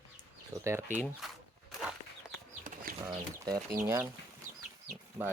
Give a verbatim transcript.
So thirteen. Uh, thirteen yan.